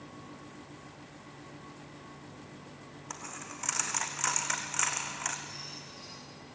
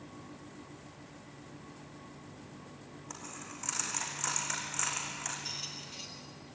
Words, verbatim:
(no speech)